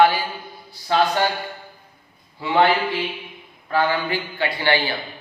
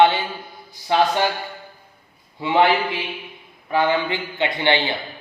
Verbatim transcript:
तत्कालीन शासक हुमायूं की प्रारंभिक कठिनाइयाँ।